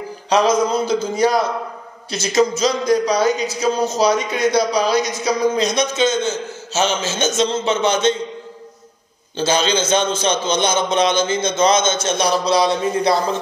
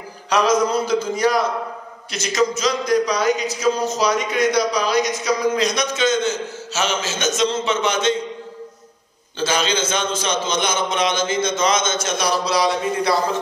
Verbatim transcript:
هغه زمونږ د دنیا کې چې کوم ژوند دی په هغې کې چې کوم مونږ خواري کړې ده په هغې کې چې کوم مونږ محنت کړی دی هغه محنت زمونږ بربادوي نو د هغې نه ځان وساتو. الله رب العالمین دعا ده چې الله رب العالمین د عمل